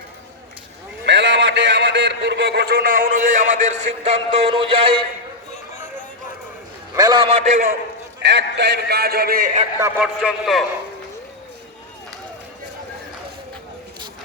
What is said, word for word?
মেলা মাঠে আমাদের পূর্ব ঘোষণা অনুযায়ী, আমাদের সিদ্ধান্ত অনুযায়ী মেলা মাঠে এক টাইম কাজ হবে একটা পর্যন্ত।